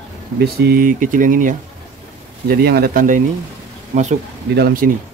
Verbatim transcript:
besi kecil yang ini ya. Jadi yang ada tanda ini masuk di dalam sini.